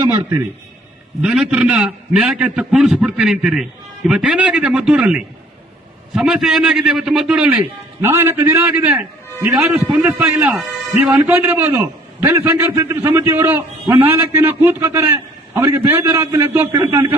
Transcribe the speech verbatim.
ಮಾಡ್ತೀವಿ, ದಲಿತರನ್ನ ನ್ಯಾಯಕ್ಕೆ ಕೂಡಿಸ್ಬಿಡ್ತೀನಿ ಅಂತೀರಿ. ಇವತ್ತೇನಾಗಿದೆ ಮದ್ದೂರಲ್ಲಿ ಸಮಸ್ಯೆ ಏನಾಗಿದೆ? ಇವತ್ತು ಮದ್ದೂರಲ್ಲಿ ನಾಲ್ಕು ದಿನ ಆಗಿದೆ, ನೀವ್ಯಾರು ಸ್ಪಂದಿಸ್ತಾ ಇಲ್ಲ. ನೀವು ಅನ್ಕೊಂಡಿರ್ಬೋದು ದಲಿತ ಸಂಘರ್ಷ ಸಮಿತಿಯವರು ಒಂದ್ ನಾಲ್ಕು ದಿನ ಕೂತ್ಕೋತಾರೆ, ಅವರಿಗೆ ಬೇಜಾರಾದ್ಮೇಲೆ ಎದ್ದು ಹೋಗ್ತಾರೆ ಅಂತ ಅನ್ಕೊಂಡು